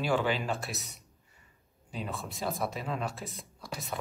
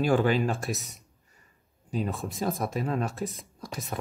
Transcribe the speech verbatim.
اثنين وأربعين ناقص اثنين وخمسين تعطينا ناقص ناقص